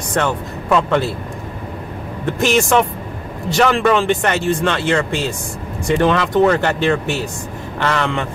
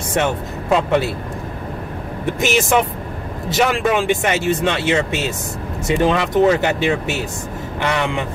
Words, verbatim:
yourself properly. The pace of John Brown beside you is not your pace, so you don't have to work at their pace. Um,